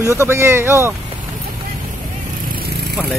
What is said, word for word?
YouTube lagi, yo. Wah,